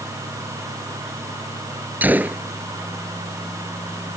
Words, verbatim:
(no speech)